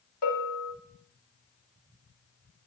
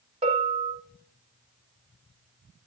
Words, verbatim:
(no speech)